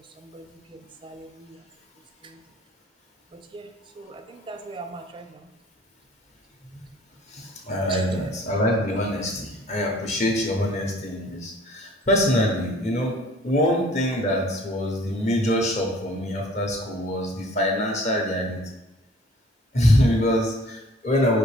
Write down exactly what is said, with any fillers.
somebody get the salary and those things. But yeah, so I think that's where I'm at right now. I like that. I like the honesty. I appreciate your honesty in this. Personally, you know, one thing that was the major shock for me after school was the financial reality. Because when I